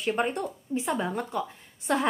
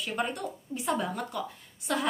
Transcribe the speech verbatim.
shimmer itu bisa banget kok. Sehari